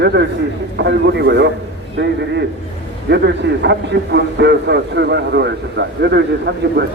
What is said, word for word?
여덟 시 십팔 분이고요. 저희들이 여덟 시 삼십 분 되어서 출발하도록 하겠습니다. 여덟 시 삼십 분에